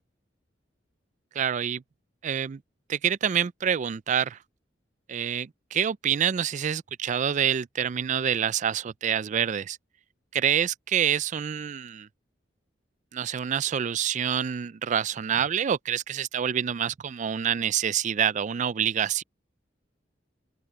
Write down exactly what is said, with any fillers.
Claro, y, em, te quería también preguntar, eh, ¿qué opinas? No sé si has escuchado del término de las azoteas verdes. ¿Crees que es un, no sé, una solución razonable o crees que se está volviendo más como una necesidad o una obligación?